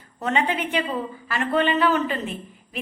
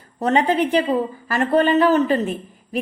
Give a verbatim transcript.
ఉన్నత విద్యకు అనుకూలంగా ఉంటుంది.